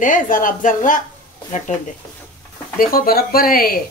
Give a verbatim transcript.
जरा अब जरा घट होते देखो बराबर है ये।